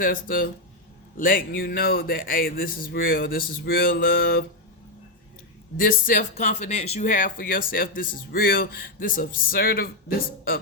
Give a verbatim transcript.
ancestor letting you know that, hey, this is real. This is real love. This self-confidence you have for yourself, this is real. This assertive, this uh,